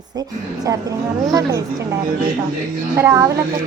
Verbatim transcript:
ചേർത്തിന് നല്ല ടേസ്റ്റ് ഉണ്ടായിരുന്നു കേട്ടോ. അപ്പോൾ രാവിലെ